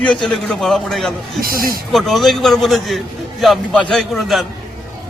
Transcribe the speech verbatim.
ছেলেগুলো মারা পড়ে গেল। যদি ঘটনা একবার বলেছে যে আপনি বাছাই করে দেন,